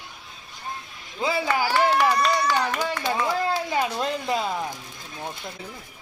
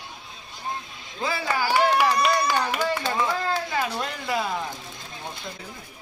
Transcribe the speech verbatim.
Rueda, rueda, rueda, rueda, rueda, rueda.